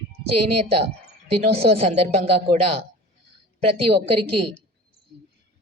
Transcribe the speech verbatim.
చేనేత దినోత్సవ సందర్భంగా కూడా ప్రతి ఒక్కరికి